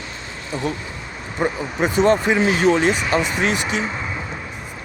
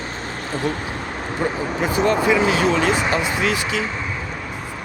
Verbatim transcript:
Працював в фірмі Йоліс австрійській.